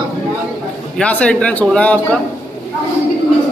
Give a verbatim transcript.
यहाँ से एंट्रेंस हो रहा है आपका।